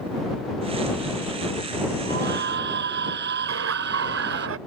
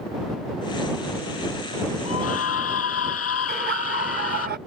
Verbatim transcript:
(no speech)